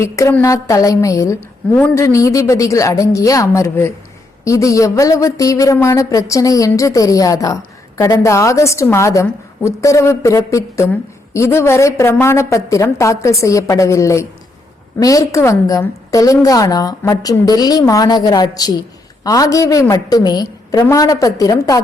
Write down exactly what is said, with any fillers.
விக்ரம்நாத் தலைமையில் மூன்று நீதிபதிகள் அடங்கிய அமர்வு. இது எவ்வளவு தீவிரமான பிரச்சனை என்று தெரியாதா? கடந்த ஆகஸ்ட் மாதம் உத்தரவு பிறப்பித்தும் இதுவரை பிரமாண பத்திரம் தாக்கல் செய்யப்படவில்லை. மேற்கு வங்கம், தெலுங்கானா மற்றும் டெல்லி மாநகராட்சி ஆகியவை மட்டுமே பிரமாண பத்திரம் தாக்கல்